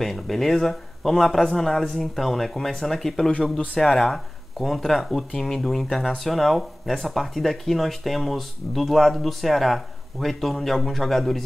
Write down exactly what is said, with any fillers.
vendo, beleza? Vamos lá para as análises então, né? Começando aqui pelo jogo do Ceará contra o time do Internacional. Nessa partida aqui nós temos do lado do Ceará o retorno de alguns jogadores